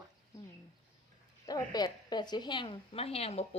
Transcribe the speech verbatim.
แต่ว่าแปดแปดสิแห้งมาแห้งบ่ปู